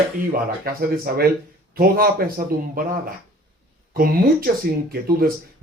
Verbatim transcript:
iba a la casa de Isabel toda apesadumbrada, con muchas inquietudes.